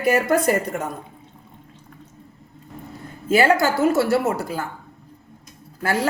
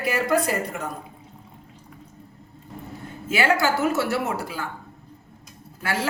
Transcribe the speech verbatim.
ஏற்ப சேர்த்துக்கிடணும். ஏலக்காய் தூள் கொஞ்சம் போட்டுக்கலாம். நல்லா